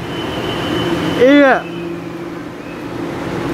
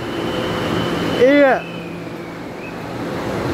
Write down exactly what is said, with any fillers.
Iya.